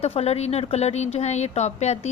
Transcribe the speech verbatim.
तो फ्लोरीन और क्लोरीन जो है ये टॉप पे आती